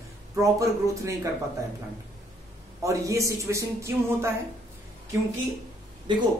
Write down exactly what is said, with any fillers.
Proper growth नहीं कर पाता है प्लांट। और ये सिचुएशन क्यों होता है? क्योंकि देखो